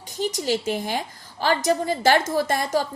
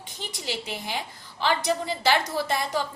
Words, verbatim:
खींच लेते हैं और जब उन्हें दर्द होता है तो अपने